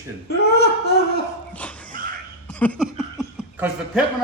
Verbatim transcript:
Because the peppermint